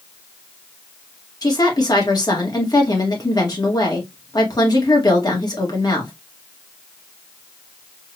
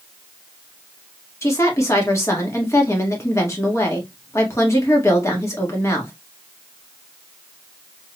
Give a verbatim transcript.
She sat beside her son and fed him in the conventional way, by plunging her bill down his open mouth.